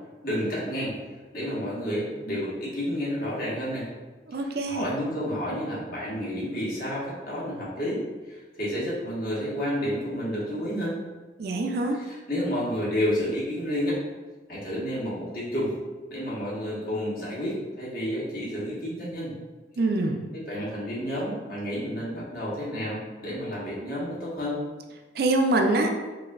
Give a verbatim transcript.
Đừng cắt ngang để mà mọi người á đều có ý kiến nghe nó rõ ràng hơn nè. Ok. Hỏi những câu hỏi như là bạn nghĩ vì sao cách đó là hợp lý thì sẽ giúp mọi người thấy quan điểm của mình được chú ý hơn. Vậy hả? Nếu mọi người đều giữ ý kiến riêng á, hãy thử nêu một mục tiêu chung để mà mọi người cùng giải quyết thay vì á chỉ giữ ý kiến cá nhân. Ừm, Nếu bạn là thành viên nhóm, bạn nghĩ mình nên bắt đầu thế nào để mà làm việc nhóm nó tốt hơn? theo mình á,